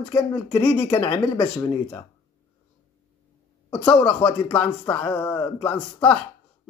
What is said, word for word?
كان الكريدي كنعمل باش بنيتها. وتصور اخواتي نطلع نسطح نطلع نسطح